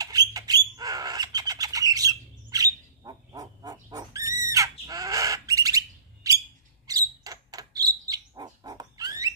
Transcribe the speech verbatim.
(no speech)